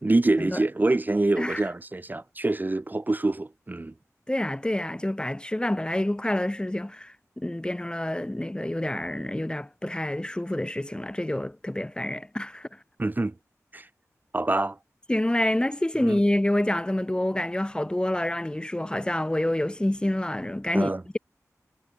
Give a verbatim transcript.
理解理解，我以前也有过这样的现象，确实是不不舒服。嗯。对呀，对呀，就是把吃饭本来一个快乐的事情，嗯，变成了那个有点儿有点儿不太舒服的事情了，这就特别烦人。嗯哼，好吧。行嘞，那谢谢嗯你给我讲这么多，我感觉好多了，让你一说，好像我又有信心了，赶紧。嗯。